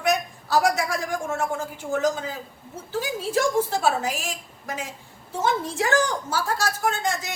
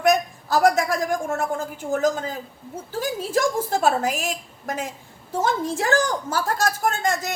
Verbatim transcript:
আবার দেখা যাবে কোনো না কোনো কিছু হলো, মানে তুমি নিজেও বুঝতে পারো না, এ মানে তোমার নিজেরও মাথা কাজ করে না যে